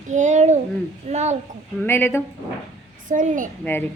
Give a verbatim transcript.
ಏಳು ನಾಲ್ಕು ಮೇಲೆದು ಸೊನ್ನೆ ವೆರಿ